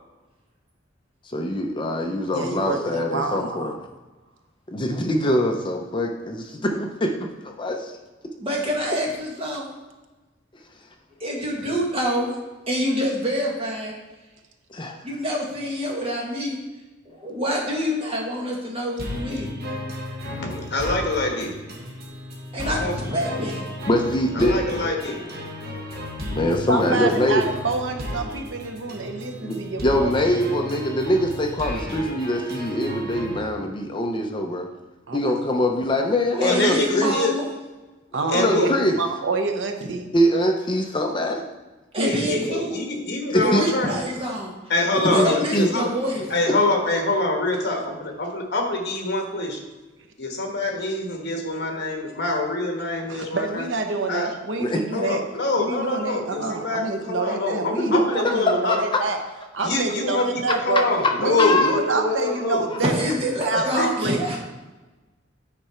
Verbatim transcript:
So you uh, you was on the bounce pad at some point. The nigga was so fucking stupid. But can I ask you something? If you do know and you just verify, you never seen you without me, why do you not want us to know what you is? I like it like this. And I want you back then. But see, I like it like this. Man, somebody just made four hundred some people in this room, they listen to you. Yo, neighbor, nigga, the nigga stay across the street from you that see you every day bound to be on this hoe, bro. He gonna come up and be like, man, what's up, Oh, Chris. Or your auntie. His auntie, somebody. Hey, he was on. Hey, hold on. Hey, hold on. Hey, hold on. Real talk. I'm gonna, I'm gonna, I'm gonna give you one question. If somebody ain't even guess what my name is, my real name is, but we not doing that. We ain't doing that. No, no, no, no. Somebody, hold on. I'm gonna do that. You, you know me that, bro. No, I'm letting you know that is it.